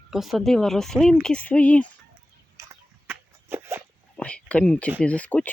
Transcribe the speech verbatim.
Посадила рослинки свої. Ой, камінь тобі заскочив.